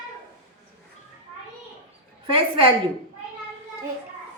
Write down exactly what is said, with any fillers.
face value.